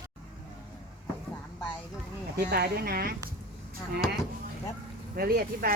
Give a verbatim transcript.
สามใบลูกนี่อธิบายด้วยนะนะแล้วเรียกอธิบาย